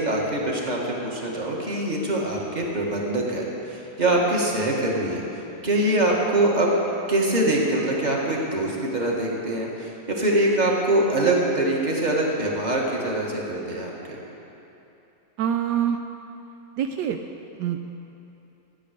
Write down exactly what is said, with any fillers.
आखिरी प्रश्न आपसे पूछना चाहूँ कि ये जो आपके प्रबंधक है या आपके सहकर्मी हैं, क्या ये आपको अब कैसे देखते हैं? मतलब क्या आपको एक दोस्त की तरह देखते हैं या फिर एक आपको अलग तरीके से अलग व्यवहार की तरह से करते हैं आपके? अ, देखिए